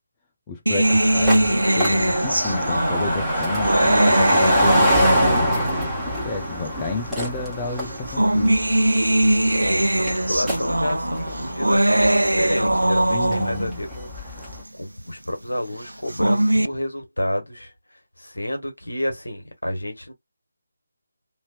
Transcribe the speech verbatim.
Os prédios caem chegam aqui em cima, então cobra bastante, é, vai cair em cima da, da alimentação física. Os próprios alunos cobrando por resultados, sendo que assim, a gente